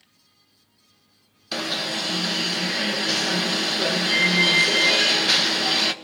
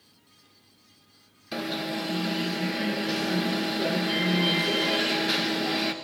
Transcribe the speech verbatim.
(no speech)